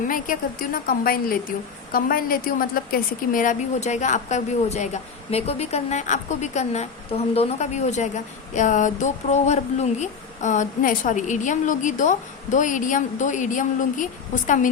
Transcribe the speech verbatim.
मैं क्या करती हूँ ना, कंबाइन लेती हूँ। कंबाइन लेती हूँ मतलब कैसे कि मेरा भी हो जाएगा, आपका भी हो जाएगा, मेरे को भी करना है, आपको भी करना है, तो हम दोनों का भी हो जाएगा। दो प्रोवर्ब लूँगी, नहीं सॉरी इडियम लूँगी, दो दो इडियम दो इडियम लूँगी, उसका